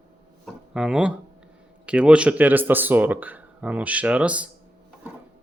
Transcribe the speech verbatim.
А ну, кіло чотириста сорок. А ну ще раз.